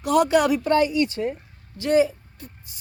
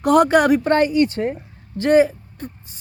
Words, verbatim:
कहऽ के अभिप्राय ई छै जे